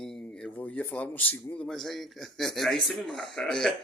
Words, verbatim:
Eu ia falar um segundo, mas aí... Aí você me mata. É,